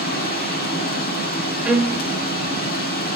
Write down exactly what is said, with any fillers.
(no speech)